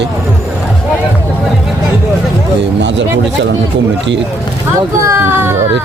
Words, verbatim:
এই মাজার পরিচালনা কমিটি ঘরে